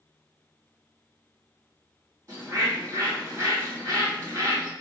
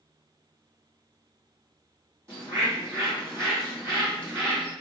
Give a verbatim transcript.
(no speech)